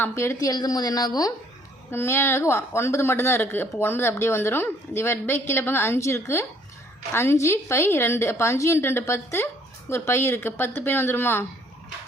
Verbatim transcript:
அப்போ எடுத்து எழுதும் போது என்னாகும், மேலே ஒன்பது மட்டும்தான் இருக்குது. அப்போ ஒன்பது அப்படியே வந்துடும். டிவைட் பை கீழே பாருங்க அஞ்சு இருக்குது, அஞ்சு பை ரெண்டு. அப்போ அஞ்சு இன்ட்டு ரெண்டு பத்து, ஒரு பை இருக்குது, பத்து பை வந்துடுமா?